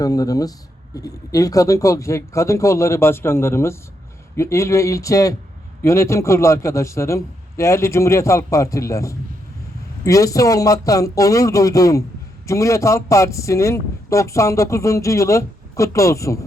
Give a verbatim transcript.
Başkanlarımız, il kadın kol şey, kadın kolları başkanlarımız, il ve ilçe yönetim kurulu arkadaşlarım, değerli Cumhuriyet Halk Partililer. Üyesi olmaktan onur duyduğum Cumhuriyet Halk Partisi'nin doksan dokuzuncu yılı kutlu olsun.